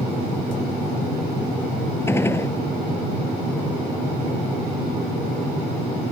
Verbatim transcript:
(no speech)